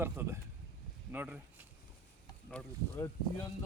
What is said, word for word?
ಬರ್ತದೆ ನೋಡ್ರಿ ನೋಡ್ರಿ ಪ್ರತಿಯೊಂದು